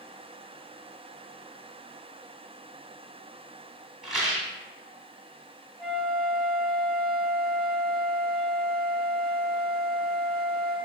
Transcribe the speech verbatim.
(no speech)